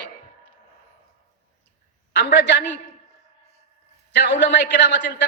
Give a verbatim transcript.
আমরা জানি যারা উলামায়ে কেরাম আছেন